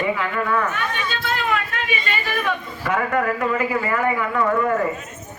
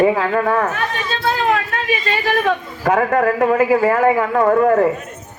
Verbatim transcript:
எங்க அண்ணனா கரெக்டா ரெண்டு மணிக்கு மேல எங்க அண்ணன் வருவாரு.